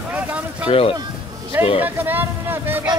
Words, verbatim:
Drill it. Let's go.